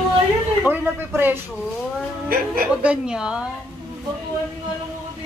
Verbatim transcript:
Uy, nape-pressure. Huwag ganyan.